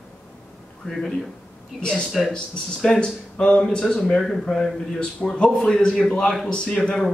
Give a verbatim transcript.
Great video. You the suspense. It. The suspense. Um, it says American Prime Video Sport. Hopefully it doesn't get blocked. We'll see. I've never